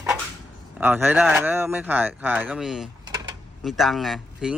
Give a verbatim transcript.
เอาใช้ได้ก็ไม่ขายขายก็มีมีตังค์ไงทิ้ง